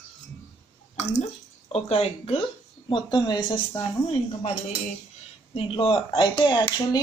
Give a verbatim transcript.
And ఒక egg మొత్తం వేసేస్తాను. ఇంకా మళ్ళీ దీంట్లో అయితే యాక్చువల్లీ